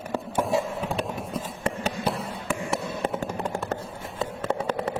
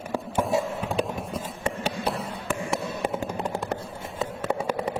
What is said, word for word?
(no speech)